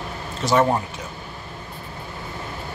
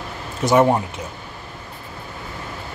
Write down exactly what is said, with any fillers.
because I wanted to.